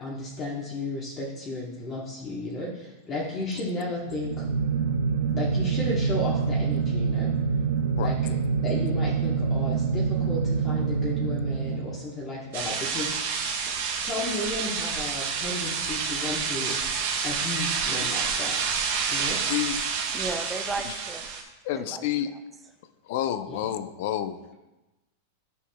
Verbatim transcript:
understands you, respects you, and loves you, you know? Like, you should never think, like, you shouldn't show off that energy, you know? Like, that you might think, oh, it's difficult to find a good woman or something like that, because some women have a tendency to want to abuse men like that, you know? Yeah, they like to. And see, whoa, whoa, whoa.